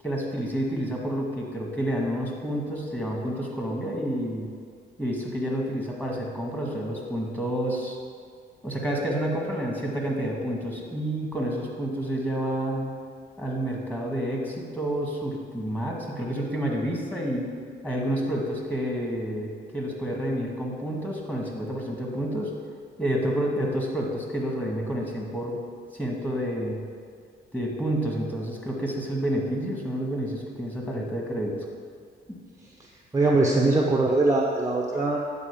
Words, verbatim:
que las utiliza y utiliza por lo que creo que le dan unos puntos, se llaman puntos Colombia, y he visto que ella lo utiliza para hacer compras. O sea, los puntos, o sea, cada vez que hace una compra le dan cierta cantidad de puntos, y con esos puntos ella va al mercado de Éxito, Surtimax, y creo que Surtimayorista, y hay algunos productos que, que los puede redimir con puntos, con el cincuenta por ciento de puntos, y hay otro, otros productos que los redime con el cien por ciento de, de puntos. Entonces creo que ese es el beneficio, es uno de los beneficios que tiene esa tarjeta de crédito. Oiga, hombre, usted me hizo acordar de la, de la otra